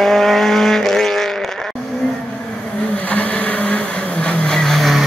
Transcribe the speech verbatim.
(no speech)